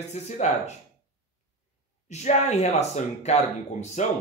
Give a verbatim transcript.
necessidade. Já em relação ao encargo em comissão,